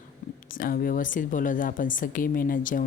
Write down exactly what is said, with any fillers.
व्यवस्थित बोलत जा. आपण सगळी मेहनत जेवण